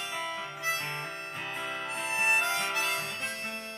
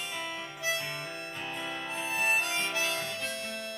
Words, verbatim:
(no speech)